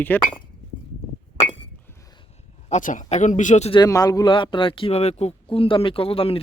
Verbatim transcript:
Wicket. আচ্ছা, এখন বিষয় হচ্ছে যে মালগুলা আপনারা কীভাবে কোন দামে কত দামে